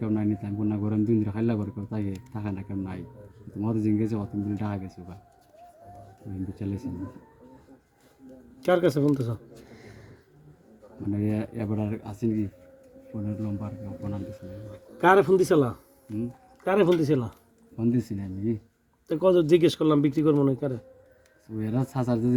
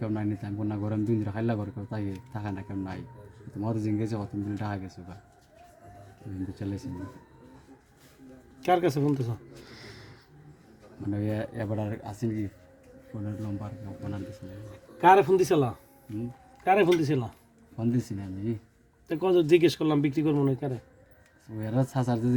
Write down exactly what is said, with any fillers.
কেউ নাই নিতে আমি বন্যা গরম দিন ধরে খাইলা করে কেউ থাকে থাকে না কেউ নাই তোমার জিং গেছে কত দিন টাকা গেছে বা চালাইছি কার কাছে বলতেছ মানে এবার আসেন কি ফোনের নম্বর ফোন আনতেছি কারে ফোন দিছিলা হুম কারে ফোন দিছিলা ফোন দিছি না আমি তো কত জিজ্ঞেস করলাম বিক্রি করবো না কারে ওরা সাসার